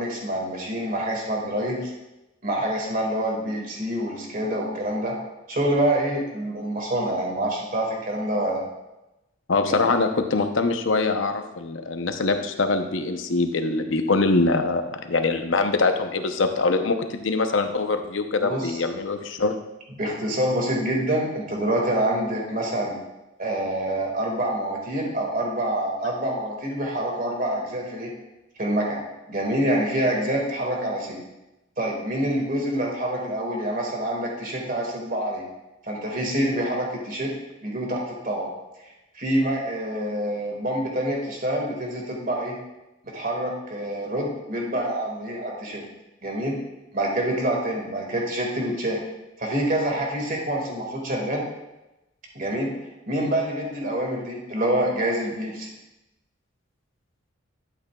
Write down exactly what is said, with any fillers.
اسمها ماشيين مع حاجه اسمها الدرايف، مع حاجه اسمها اللي هو البي ال سي والسكادا والكلام ده، شغل بقى ايه المصانع يعني. ما اعرفش تعرف الكلام ده ولا لا؟ اه بصراحة أنا كنت مهتم شوية أعرف ال- الناس اللي هي بتشتغل بي ال سي بيكون ال- يعني المهام بتاعتهم إيه بالظبط، أو لو ممكن تديني مثلا أوفر فيو كده بص، بيعملوا إيه في الشغل؟ باختصار بسيط جدا، انت دلوقتي انا عندك مثلا آه، اربع مواتير او اربع اربع مواتير بيحركوا اربع اجزاء في ايه في المكنه. جميل، يعني فيها اجزاء بتتحرك على سير. طيب مين الجزء اللي هيتحرك الاول؟ يعني مثلا عندك تيشيرت عايز تطبع عليه، فانت في سير بيحرك التيشيرت بيجيبه تحت الطاوله. في م- آه، بامب تانية بتشتغل بتنزل تطبع ايه، بتحرك آه، رد بيطبع على ايه على التيشيرت. جميل، بعد كده بيطلع تاني، بعد كده التيشيرت بيتشال. ففي كذا ح- في سيكونس المفروض شغال. جميل، مين بقى اللي بيدي الاوامر دي؟ اللي هو جهاز البي ال سي.